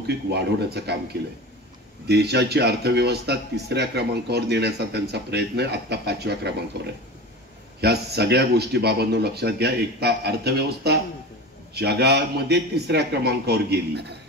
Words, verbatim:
वाढवण्याचं काम केलंय। देशाची अर्थव्यवस्था तिसऱ्या क्रमांकावर नेण्याचा त्यांचा प्रयत्न आहे, आता पाचव्या क्रमांकावर आहे। ह्या सगळ्या गोष्टी बाबांनो लक्षात घ्या। एकता अर्थव्यवस्था जगामध्ये तिसऱ्या क्रमांकावर गेली,